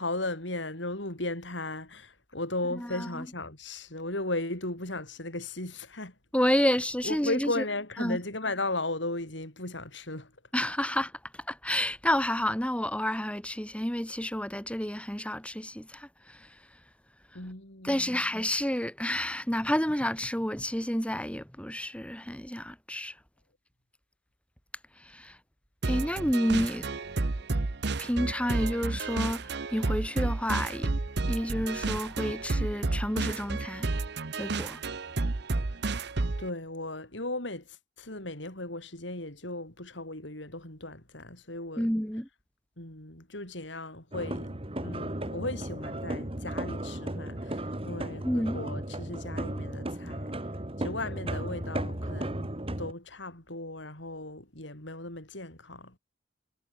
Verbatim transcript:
炒冷面那种路边摊，我都非常想吃，我就唯独不想吃那个西餐。我也是，甚至就是连肯德基跟麦当劳我都已经不想吃了。那我还好，那我偶尔还会吃一些，因为其实我在这里也很少吃西餐。嗯，但是还是哪怕这么少吃，我其实现在也不是很想吃。哎，那你平常也就是说你回去的话，也就是说会吃全部是中餐回国？对，我因为我每次每年回国时间也就不超过一个月，都很短暂，所以我嗯嗯就尽量会嗯我会喜欢在家里吃饭，因为回国吃吃家里面的菜，其实外面的味道可能都差不多，然后也没有那么健康。